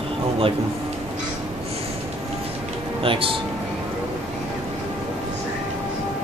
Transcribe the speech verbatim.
I don't like them. Thanks.